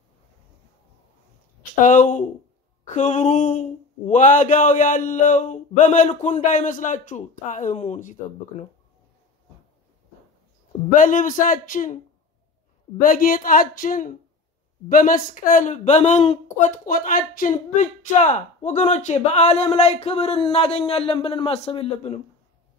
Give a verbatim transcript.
ጨው ክብሩ ዋጋው ያለው በመልኩ እንዳይመስላችሁ ጣዕሙን ሲጠብቅ ነው። በልብሳችን በጌጣችን በመስቀል በመንቆጥቆጣችን ብቻ ወገኖቼ በዓለም ላይ ክብር እናገኛለን ብለን ማሰብ የለብንም።